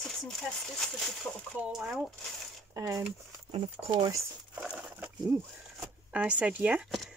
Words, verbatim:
Tits and Testis, so she's put a call out. Um, and of course, ooh, I said yeah.